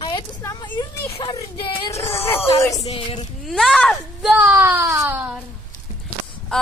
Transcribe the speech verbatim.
A je to s náma i Richarder. Nazdar!